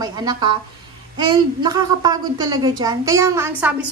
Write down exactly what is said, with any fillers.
may anak ka. And nakakapagod talaga dyan. Kaya nga ang sabi